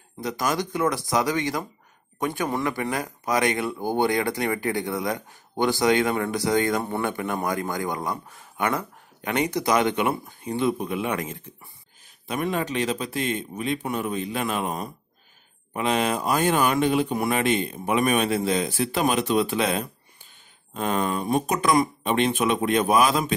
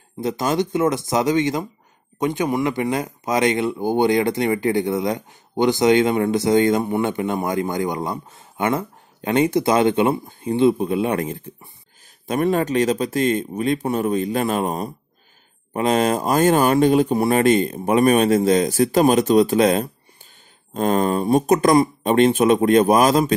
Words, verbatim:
இந்த தாதுக்களோட சதவிகிதம் கொஞ்சம் முன்ன பின்ன பாறைகள் ஒவ்வொரு இடத்துலையும் வெட்டி எடுக்கிறதுல ஒரு சதவீதம் ரெண்டு சதவீதம் முன்ன பின்ன மாறி மாறி வரலாம். ஆனால் அனைத்து தாதுக்களும் இந்து உப்புகளில் அடங்கியிருக்கு. தமிழ்நாட்டில் இதை பற்றி விழிப்புணர்வு இல்லைனாலும் பல ஆயிரம் ஆண்டுகளுக்கு முன்னாடி பழமை வாய்ந்த இந்த சித்த மருத்துவத்தில் முக்குற்றம் அப்படின்னு சொல்லக்கூடிய வாதம்